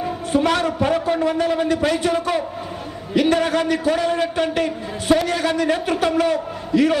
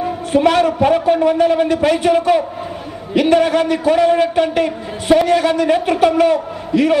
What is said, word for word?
సుమారు పదకొండు వందల మంది పైచులకు ఇందిరాగాంధీ కోడలైనటువంటి సోనియా గాంధీ నేతృత్వంలో ఈ